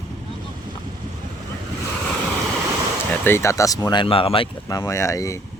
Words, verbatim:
Ito itataas muna yun mga kamike at mamaya ay